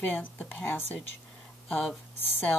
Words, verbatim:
prevent the passage of cells.